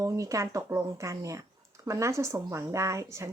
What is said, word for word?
มีการตกลงกันเนี่ยมันน่าจะสมหวังได้ฉัน